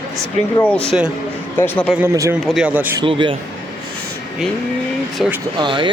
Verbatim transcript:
Spring rollsy też na pewno będziemy podjadać w ślubie. I coś tu... A,